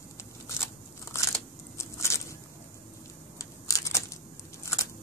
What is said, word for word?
(no speech)